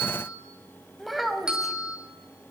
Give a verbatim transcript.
Mouse.